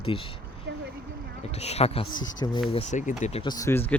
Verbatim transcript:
একটা শাখা সিস্টেম হয়ে গেছে, কিন্তু এটা একটা সুইচ গেট